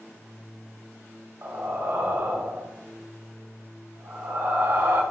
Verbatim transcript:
(no speech)